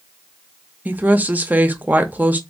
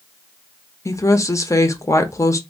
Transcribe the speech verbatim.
He thrust his face quite close